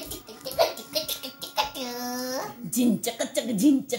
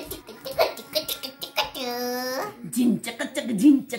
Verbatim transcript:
Jin cek cek jin cek